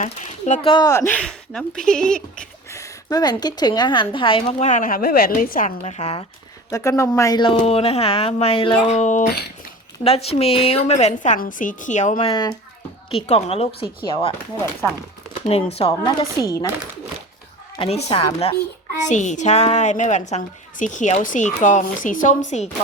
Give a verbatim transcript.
แล้วก็น้ำพริกแม่แหวนคิดถึงอาหารไทยมากๆนะคะแม่แหวนเลยสั่งนะคะแล้วก็นมไมโลนะคะไมโลดัชมิลแม่แหวนสั่งสีเขียวมากี่กล่องนะลูกสีเขียวอ่ะแม่แหวนสั่งหนึ่งสองน่าจะสี่นะอันนี้สามแล้วสี่ใช่แม่แหวนสั่งสีเขียวสี่กล่องสีส้มสี่กล่อง